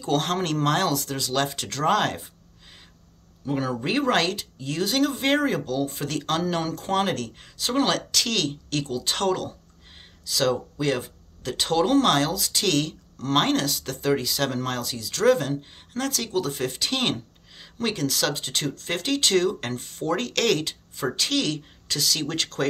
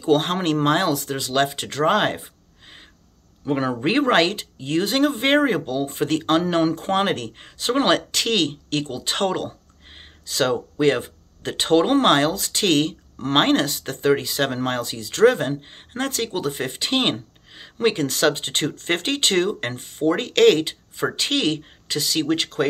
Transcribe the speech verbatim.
equal how many miles there's left to drive. We're going to rewrite using a variable for the unknown quantity. So we're going to let t equal total. So we have the total miles, t, minus the thirty-seven miles he's driven, and that's equal to fifteen. We can substitute fifty-two and forty-eight for t to see which equation